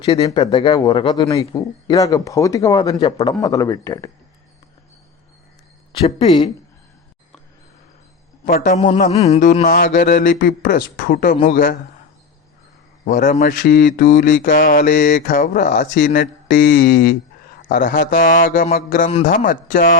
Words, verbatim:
వచ్చేదేం పెద్దగా ఉరగదు నీకు, ఇలాగ భౌతికవాదం చెప్పడం మొదలుపెట్టాడు. చెప్పి పటమునందు నాగరలిపి ప్రస్ఫుటముగా వరమషీతూలికాలేఖ వ్రాసినట్టి అర్హతాగమ గ్రంథమచ్చా